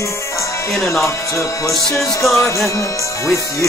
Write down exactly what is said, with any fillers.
in an octopus's garden with you.